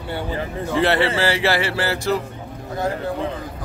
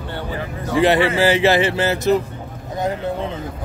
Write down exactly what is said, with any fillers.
Man, you got Hitman, you got Hitman too? I got Hitman winning.